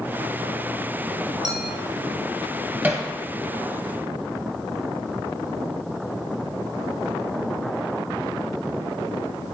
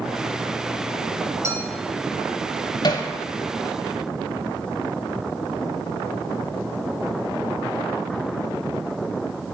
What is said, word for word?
(no speech)